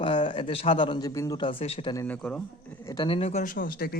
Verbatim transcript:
এদের সাধারণ যে বিন্দুটা আছে সেটা নির্ণয় করো। এটা নির্ণয় করা সহজ টেকনিক।